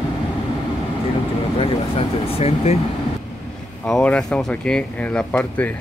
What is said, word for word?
Tiene un kilometraje bastante decente. Ahora estamos aquí en la parte